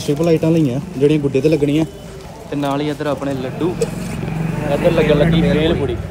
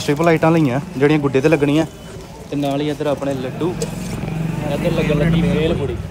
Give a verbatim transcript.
strip लाइटां लईआं ਜਿਹੜੀਆਂ ਗੁੱਡੇ ਤੇ ਲੱਗਣੀਆਂ ਤੇ ਨਾਲ ਹੀ ਇੱਧਰ ਆਪਣੇ ਲੱਡੂ ਇੱਧਰ ਲੱਗਣ ਲੱਗੀ ਵੇਲ ਪੂੜੀ